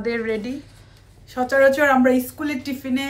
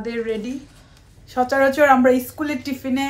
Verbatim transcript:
They're ready. সচরাচর আমরা স্কুলের টিফিনে